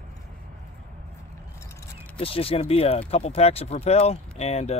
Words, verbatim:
This is just going to be a couple packs of Propel and uh,